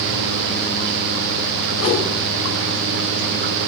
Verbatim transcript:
(no speech)